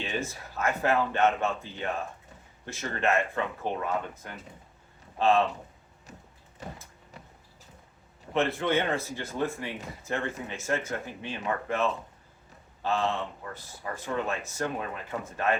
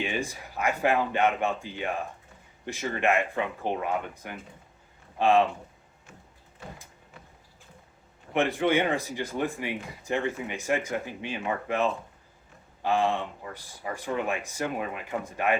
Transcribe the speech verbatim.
is I found out about the uh, the sugar diet from Cole Robinson, um, but it's really interesting just listening to everything they said, because I think me and Mark Bell um, are are sort of like similar when it comes to diet